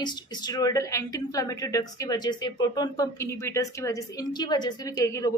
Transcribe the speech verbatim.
steroidal anti inflammatory drugs की वजह से, प्रोटॉन पंप इनहिबिटर्स की वजह से, इनकी वजह से भी कई कई लोगों